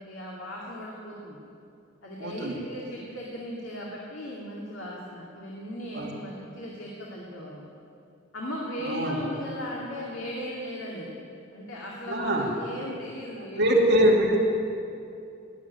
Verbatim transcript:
మరి ఆ వాసన గూడా పోతుంది. అది పోతుంది. డైరెక్ట్‌గా చెట్టు దగ్గర నుంచే గాబట్టి మంచి వాసన. ఇవన్నీ ఏసి వాసన. మంచిగా చేత్తో కలిపేవాళ్ళు. అమ్మ వేడిగా అవును. ఉంది గదా! అంటే వేడేం లేదనేది. అంటే అసలు ఆ! ఏం తెలీదు. వేడి వేడి